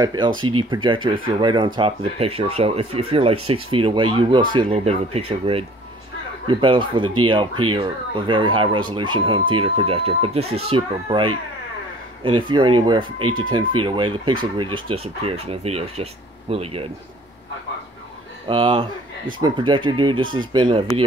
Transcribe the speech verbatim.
type L C D projector if you're right on top of the picture. So if, if you're like six feet away, you will see a little bit of a pixel grid. You're better with a D L P or a very high resolution home theater projector, but this is super bright. And if you're anywhere from eight to ten feet away, the pixel grid just disappears and the video is just really good. Uh, this has been Projector Dude. This has been a video